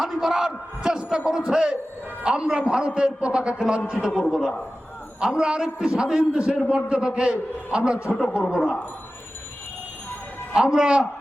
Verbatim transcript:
হানি করার চেষ্টা করেছে। আমরা ভারতের পতাকাকে লাঞ্ছিত করব না, আমরা আরেকটি স্বাধীন দেশের মর্যাদাকে আমরা ছোট করব না। আমরা